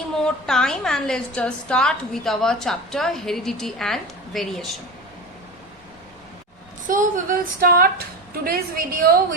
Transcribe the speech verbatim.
more time and let's just start with our chapter heredity and variation. So we will start today's video with